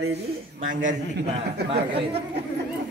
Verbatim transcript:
Ini mangga di Margaret.